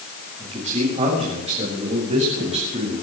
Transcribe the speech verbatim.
I could see objects that were visiting us through